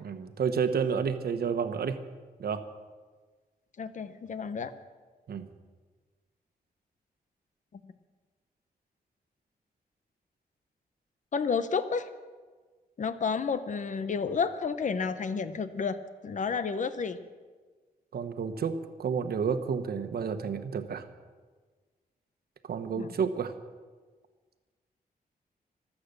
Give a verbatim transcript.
Ừm, thôi chơi tên nữa đi, chơi chơi vòng nữa đi, được không? Ok, cho vòng nữa. Ừm. Con gấu trúc ấy, nó có một điều ước không thể nào thành hiện thực được. Đó là điều ước gì? Con gấu trúc có một điều ước không thể bao giờ thành hiện thực à? Con gấu Ừ. trúc à?